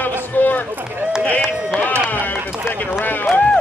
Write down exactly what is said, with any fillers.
The score, eight five in the second round.